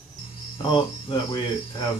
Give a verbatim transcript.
Now that we have